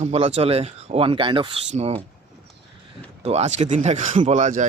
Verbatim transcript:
বলা চলে one kind of snow. তো আজকে দিনটা বলা যায়